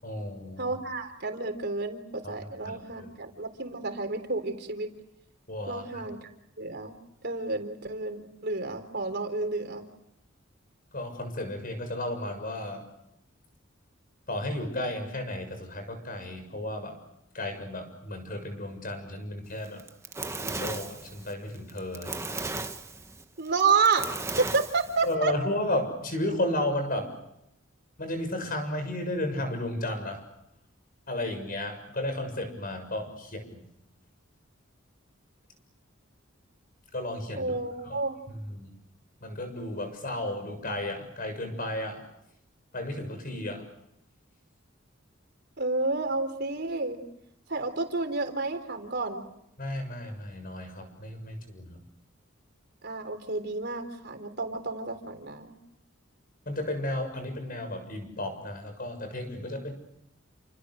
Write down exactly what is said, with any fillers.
อ๋อเราห่างกันเหลือเกินเข้าใจเราห่างกัเรานเหลือเกินห่างกันเราพิมพ์ภาษาไทยไม่ถูกอีกชีวิตเราว้ายห่างกันเหลือเกินเกินเหลือหอเราเออเหลือก็คอนเซ็ปต์ในเพลงก็จะเล่าประมาณว่าต่อให้อยู่ใกล้กันแค่ไหนแต่สุดท้ายก็ไกลเพราะว่าแบบไกลกันแบบเหมือนเธอเป็นดวงจันทร์ฉันเป็นแค่แบบโลกฉันไปไม่ถึงเธออะไรอย่างเงี้ยเนาะเออเพราะว่าแบบชีวิตคนเรามันแบบมันจะมีสักครั้งไหมที่ได้เดินทางไปดวงจันทร์นะอะไรอย่างเงี้ยก็ได้คอนเซ็ปต์มาก็เขียนก็ลองเขียนโอ้ดูก็อืมมันก็ดูแบบเศร้าดูไกลอ่ะไกลเกินไปอ่ะไปไม่ถึงทุกทีอ่ะ เออเอาสิใส่ออโต้จูนเยอะไหมถามก่อนไม่ไม่ไม่น้อยครับไม่ไม่จูนครับอ่าโอเคดีมากค่ะงั้นตรงมาตรงก็จะฝั่งนั้นมันจะเป็นแนวอันนี้เป็นแนวแบบดีป๊อปนะแล้วก็แต่เพลงอื่นก็จะเป็น